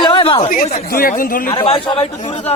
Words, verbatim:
দুই একজন ধরলে সবাই একটু দূরে